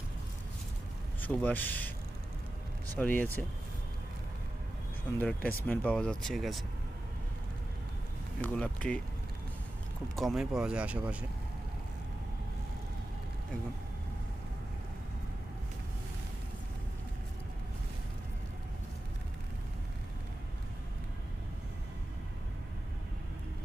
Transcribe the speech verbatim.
সুবাস ছড়িয়েছে, সুন্দর একটা স্মেল পাওয়া যাচ্ছে এই গাছে। এই গোলাপটি খুব কমই পাওয়া যায় আশেপাশে। এখন